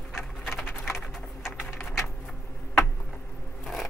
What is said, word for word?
(no speech)